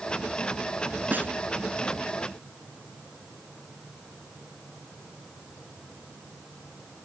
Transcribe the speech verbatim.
(no speech)